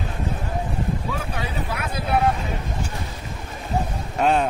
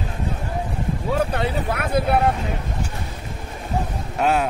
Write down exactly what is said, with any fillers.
Ah.